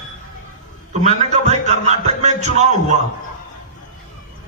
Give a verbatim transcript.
तो मैंने कहा भाई कर्नाटक में एक चुनाव हुआ,